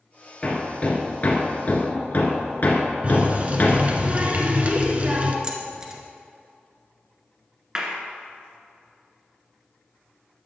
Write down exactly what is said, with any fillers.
(no speech)